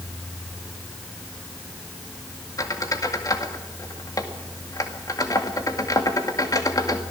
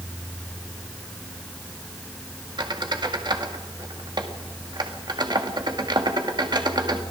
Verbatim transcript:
(no speech)